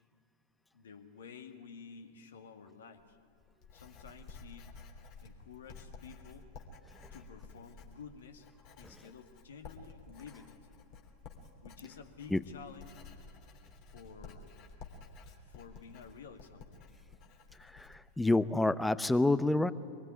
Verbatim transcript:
the way we show our lives. Sometimes it encourages people to perform goodness instead of genuinely living it, which is a big You challenge for for being a real example. you are absolutely right.